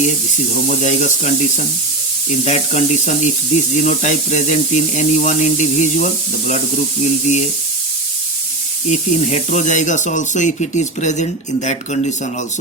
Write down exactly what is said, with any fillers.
This is homozygous condition. In that condition, if this genotype present in any one individual, the blood group will be A. If in heterozygous also, if it is present, in that condition also